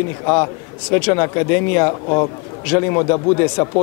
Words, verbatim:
A Svečana akademija želimo da bude sa